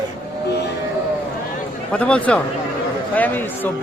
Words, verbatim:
কত বলছো ভাই? আমি